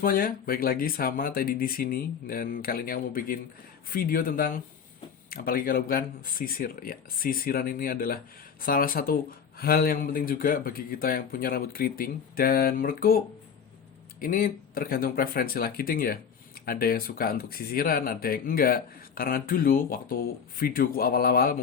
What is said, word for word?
Semuanya, balik lagi sama Teddy di sini, dan kali ini aku mau bikin video tentang, apalagi kalau bukan sisir. Ya, sisiran ini adalah salah satu hal yang penting juga bagi kita yang punya rambut keriting, dan menurutku ini tergantung preferensi lagi ding ya. Ada yang suka untuk sisiran, ada yang enggak. Karena dulu waktu videoku awal-awal